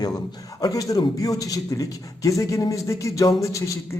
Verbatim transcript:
Arkadaşlarım, biyoçeşitlilik gezegenimizdeki canlı çeşitliliği